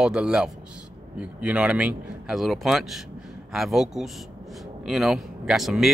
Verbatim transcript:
all the levels. You, you know what I mean? Has a little punch, high vocals, you know, got some mid